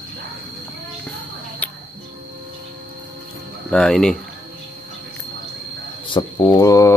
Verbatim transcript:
Nah ini sepuluh